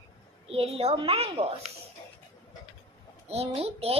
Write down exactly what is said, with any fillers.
yellow mangoes. Any take